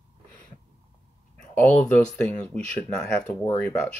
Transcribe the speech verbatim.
All of those things we should not have to worry about